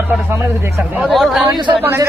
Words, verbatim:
ਤੁਹਾਡੇ ਸਾਹਮਣੇ ਤੁਸੀਂ ਦੇਖ ਸਕਦੇ ਹੋ।